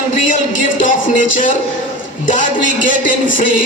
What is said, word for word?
real gift of nature that we get in free